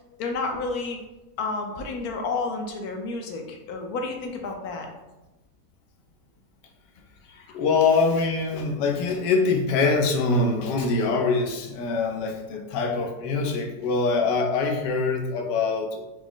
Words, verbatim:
they're not really um, putting their all into their music. Uh, what do you think about that? Well, I mean, like it, it depends on on the artist, uh, like the type of music. Well, I, I I heard about